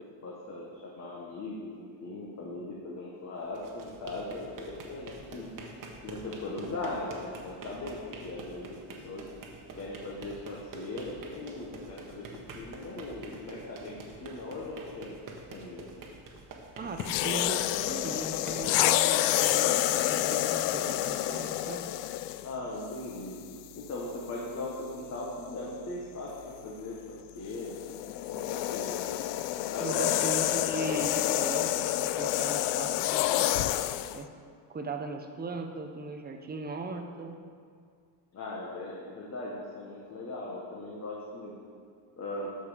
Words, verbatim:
você possa chamar amigos, enfim, família, fazer um churrasco em casa, se você for usar, né? Então tá bom, porque as pessoas querem fazer isso na ceia, e se você quer fazer isso também, isso vai estar bem de novo, ah, sim. Ah, entendi. Então você pode usar o seu quintal, deve ter espaço para fazer churrasqueira. Cuidar das minhas plantas, do meu jardim, horta. Ah, é verdade, isso é muito legal. Eu também gosto muito. Uh,